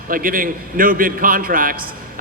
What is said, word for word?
like giving no-bid contracts